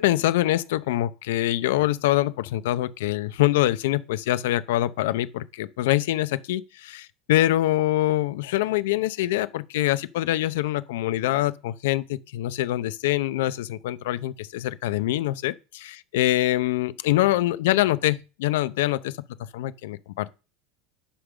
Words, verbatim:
pensado en esto, como que yo le estaba dando por sentado que el mundo del cine, pues, ya se había acabado para mí porque, pues, no hay cines aquí, pero suena muy bien esa idea, porque así podría yo hacer una comunidad con gente que no sé dónde estén, una de esas encuentro a alguien que esté cerca de mí, no sé, em, y no no ya la anoté, ya la anoté, anoté esta plataforma que me comparte.